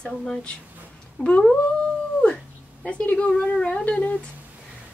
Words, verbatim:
so much. Boo! I just need to go run around in it.